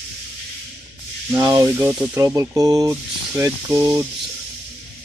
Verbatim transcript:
Now we go to trouble codes, red codes.